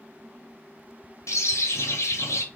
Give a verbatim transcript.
(no speech)